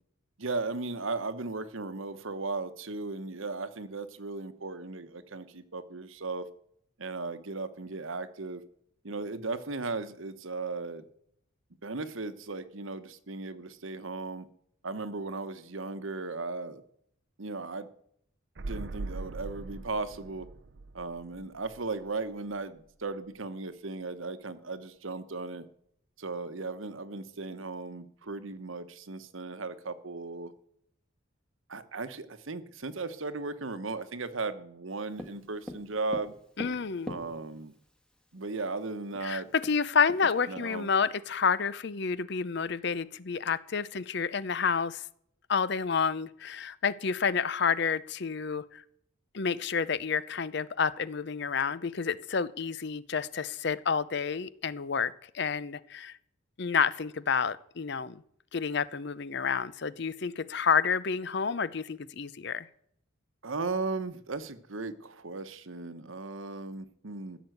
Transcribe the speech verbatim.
Yeah, I mean, I, I've been working remote for a while too, and yeah, I think that's really important to like, kind of keep up with yourself and uh, get up and get active. You know, it definitely has its uh, benefits, like you know, just being able to stay home. I remember when I was younger, uh, you know, I didn't think that would ever be possible. Um, and I feel like right when that started becoming a thing, I, I kind I just jumped on it. So yeah, I've been I've been staying home pretty much since then. I had a couple. I, actually, I think since I've started working remote, I think I've had one in-person job. Mm. Um, but yeah, other than that, But do you find that it's working no. remote, it's harder for you to be motivated to be active since you're in the house all day long? Like, do you find it harder to make sure that you're kind of up and moving around because it's so easy just to sit all day and work and not think about, you know, getting up and moving around. So do you think it's harder being home or do you think it's easier? Um, that's a great question. Um, hmm.